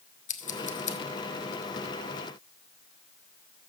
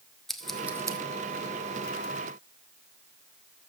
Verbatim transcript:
(no speech)